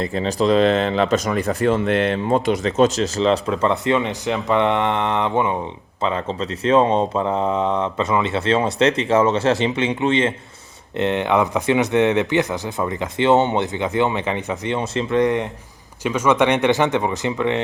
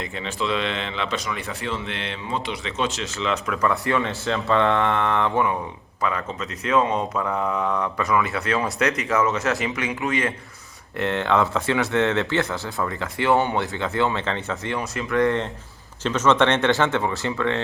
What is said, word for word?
Que en esto de en la personalización de motos, de coches, las preparaciones sean para, bueno, para competición o para personalización estética o lo que sea, siempre incluye eh, adaptaciones de, de piezas, eh, fabricación, modificación, mecanización, siempre, siempre es una tarea interesante porque siempre